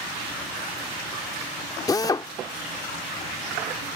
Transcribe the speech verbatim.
(no speech)